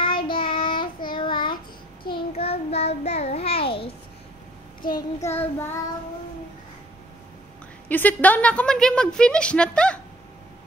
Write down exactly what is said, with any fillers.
Ada sebuah jingle bell, hey, jingle bell. You sit down na, come on, kayo mag-finish na ta.